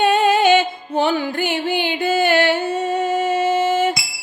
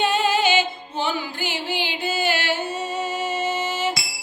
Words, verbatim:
ஒன்றிவிடு